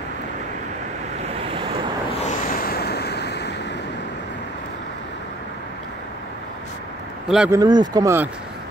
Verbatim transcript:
I like when the roof come on.